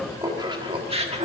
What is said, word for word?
(no speech)